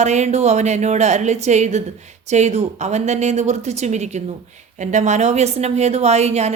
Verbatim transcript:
അറിയേണ്ടു അവൻ എന്നോട് അരുളി ചെയ്തത് ചെയ്തു അവൻ തന്നെ നിവർത്തിച്ചുമിരിക്കുന്നു. എൻ്റെ മനോവ്യസനം ഹേതുവായി ഞാൻ